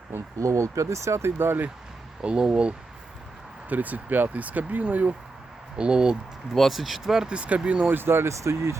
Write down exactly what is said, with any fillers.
Вон Ловол п'ятдесят далі, Ловол тридцять п'ять з кабіною, Ловол двадцять чотири з кабіною ось далі стоїть.